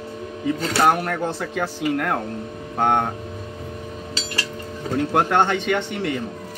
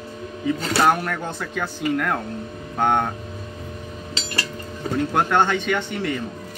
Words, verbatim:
e botar um negócio aqui assim, né, ó, um, pra... Por enquanto ela vai ser assim mesmo.